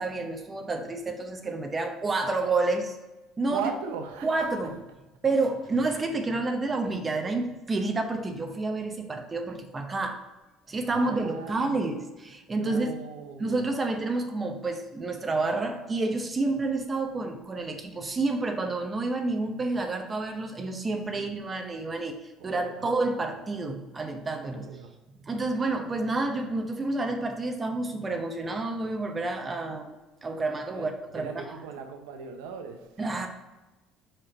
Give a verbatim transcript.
bien, no estuvo tan triste entonces que nos metieran cuatro goles. No, cuatro. cuatro. Pero no es que te quiero hablar de la humilladera infinita porque yo fui a ver ese partido porque fue acá. Sí, estábamos de locales. Entonces, nosotros también tenemos como pues nuestra barra y ellos siempre han estado con, con el equipo. Siempre, cuando no iba ni un pez lagarto a verlos, ellos siempre iban y iban y durante todo el partido alentándolos. Entonces, bueno, pues nada, yo, nosotros fuimos a ver el partido y estábamos súper emocionados. Voy a volver a, a, a Bucaramanga a jugar contra el equipo de la Copa Libertadores. Ah,